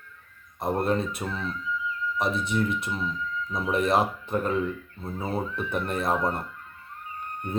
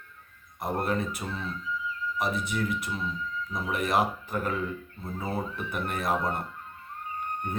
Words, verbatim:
അവഗണിച്ചും അതിജീവിച്ചും നമ്മുടെ യാത്രകൾ മുന്നോട്ട് തന്നെയാവണം.